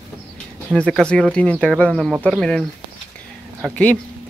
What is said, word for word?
En este caso ya lo tiene integrado en el motor, miren aquí